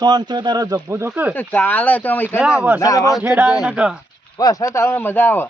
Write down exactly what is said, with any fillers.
ત્રણસો તારો જબ્બો તો કે ચાલે તો અમે કઈ વરસાદ ઠેડા ને કે બસ તારે મજા આવે